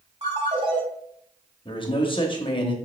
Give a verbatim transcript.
There is no such man